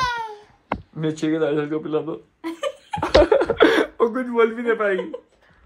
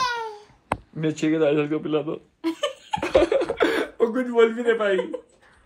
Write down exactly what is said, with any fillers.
मैं अच्छे के दाल का पिला दो और कुछ बोल भी नहीं पाएगी।